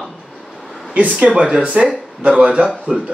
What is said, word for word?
इसके वजह से दरवाजा खुलता है।